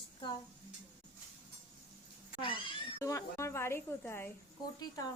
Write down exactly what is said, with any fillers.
তোমার বাড়ি কোথায়? কোটি।